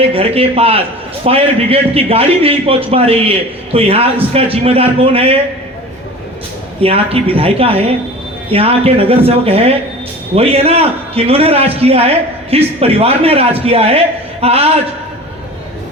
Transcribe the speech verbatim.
घर के पास fire brigade की गाड़ी नहीं पहुंच पा रही है, तो यहाँ इसका जिम्मेदार कौन है? यहाँ की विधायिका है, यहाँ के नगर सेवक है, वही है ना, किन्होंने राज किया है, किस परिवार ने राज किया है। आज